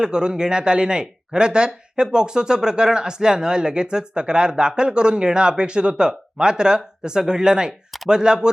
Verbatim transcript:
करून घेण्यात आली नाही। खरं तर हे पॉक्सोचं प्रकरण असल्यानं लगेचच तक्रार दाखल करून घेणं अपेक्षित होतं, मात्र तसं घडलं नाही। बदलापूर